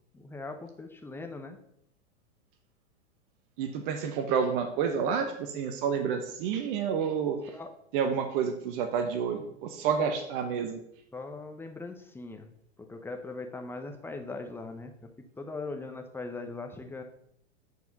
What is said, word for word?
O real por peso chileno, né? E tu pensa em comprar alguma coisa lá? Tipo assim, é só lembrancinha ou tem alguma coisa que tu já tá de olho? Ou só gastar mesmo? Só lembrancinha, porque eu quero aproveitar mais as paisagens lá, né? Eu fico toda hora olhando as paisagens lá, chega